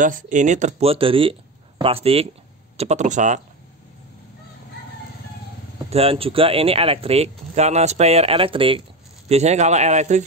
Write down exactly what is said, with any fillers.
Ini terbuat dari plastik, cepat rusak. Dan juga ini elektrik. Karena sprayer elektrik, biasanya kalau elektrik